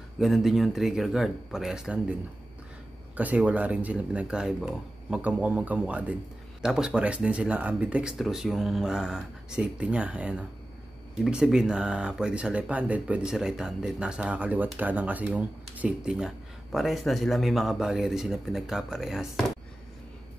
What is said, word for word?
Ganon din yung trigger guard, parehas lang din. Kasi wala rin silang pinagkaiba, oh. Magkamukha magkamukha din. Tapos parehas din silang ambidextrous yung uh, safety niya, ayan, oh. Ibig sabihin na uh, pwede sa left-handed, pwede sa right-handed. Nasa kaliwat kanan kasi yung safety niya. Parehas na sila, may mga bagay rin silang pinagkaparehas.